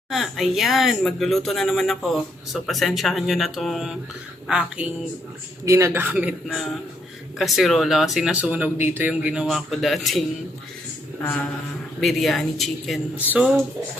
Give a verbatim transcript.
Ah, ayan, magluluto na naman ako. So, pasensyahan nyo na tong aking ginagamit na kasirola kasi nasunog dito yung ginawa ko dating uh, biryani chicken. So,